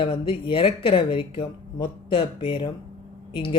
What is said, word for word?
வந்து இறக்குற வரைக்கும் மொத்த பேரும் இங்கே